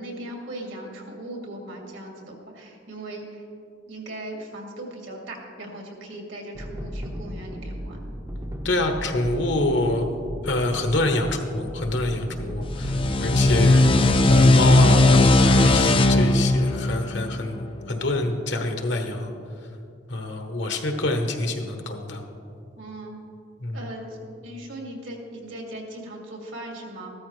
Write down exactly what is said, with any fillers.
那边会养宠物多吗？这样子的话，因为应该房子都比较大，然后就可以带着宠物去公园里边玩。对啊，宠物，呃，很多人养宠物，很多人养宠物，而且猫啊、狗啊这些，很很很很多人家里都在养。呃，我是个人挺喜欢狗的。嗯，呃，嗯。你说你在你在家经常做饭是吗？